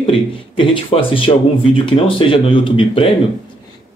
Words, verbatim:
Sempre que a gente for assistir algum vídeo que não seja no YouTube Premium,